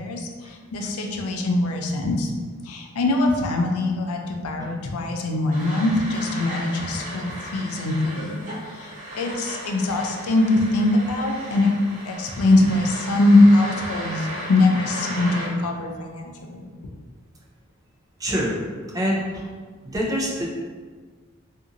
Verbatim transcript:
years, the situation worsens. I know a family who had to borrow twice in one month just to manage school fees and food. It's exhausting to think about, and it explains why some households never seem to recover financially. True. And then there's the